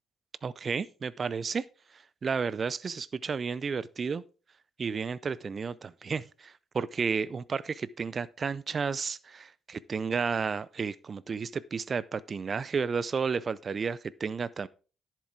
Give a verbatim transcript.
Ok, me parece. La verdad es que se escucha bien divertido y bien entretenido también, porque un parque que tenga canchas, que tenga, eh, como tú dijiste, pista de patinaje, ¿verdad? Solo le faltaría que tenga también